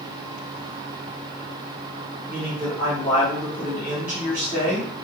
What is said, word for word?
meaning that I'm liable to put an end to your stay.